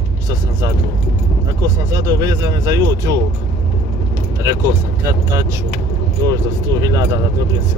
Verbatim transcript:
što sam zadovoljan. Tako sam zadovoljan vezan za YouTube. Rekao sam kad tad ću doći do sto hiljada da dobijem